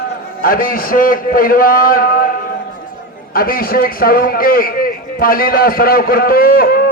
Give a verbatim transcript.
अभिषेक पैलवान अभिषेक साळुंके पालीला सराव करतो।